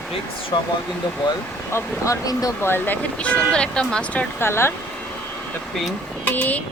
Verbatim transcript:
fabrics সব অরবিন্দো boil অরবিন্দো boil দেখেন কি সুন্দর একটা মাস্টার্ড কালার, এটা পিঙ্ক পিঙ্ক